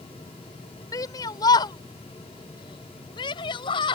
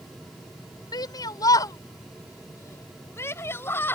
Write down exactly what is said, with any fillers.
Leave me alone! Leave me alone!